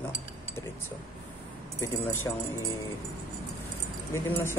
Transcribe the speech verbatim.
no, diretso. Pwede mo na siyang i pwede mo na siyang